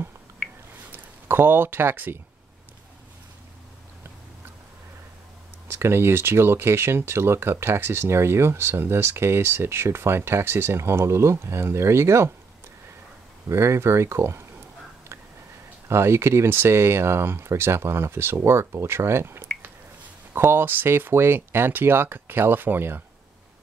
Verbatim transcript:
Call taxi. It's going to use geolocation to look up taxis near you. So in this case, it should find taxis in Honolulu, and there you go. Very, very cool. Uh, you could even say, um, for example, I don't know if this will work, but we'll try it. Call Safeway, Antioch, California.